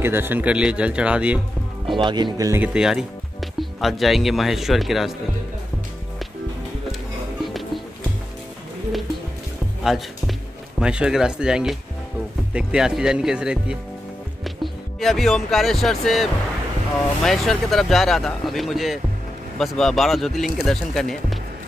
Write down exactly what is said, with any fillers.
के दर्शन कर लिए, जल चढ़ा दिए, अब आगे निकलने की तैयारी। आज जाएंगे महेश्वर के रास्ते। आज महेश्वर के रास्ते जाएंगे, तो देखते हैं आज की जर्नी कैसे रहती है। अभी ओमकारेश्वर से महेश्वर की तरफ जा रहा था। अभी मुझे बस बारह ज्योतिर्लिंग के दर्शन करने हैं।